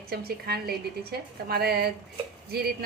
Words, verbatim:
એક ચમચી ખાંડ લઈ લીધી છે. તમારે જે રીતના